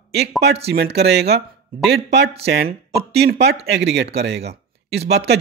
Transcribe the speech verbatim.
एक part cement का रहेगा, डेढ़ पार्ट सैंड और तीन पार्ट एग्रीगेट का रहेगा। इस बात का